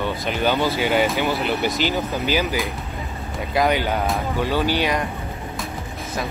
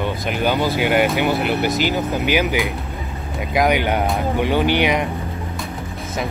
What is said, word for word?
Los saludamos y agradecemos a los vecinos también de, de acá de la colonia